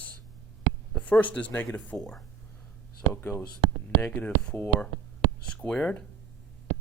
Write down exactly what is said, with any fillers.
The first is negative four. So it goes negative four squared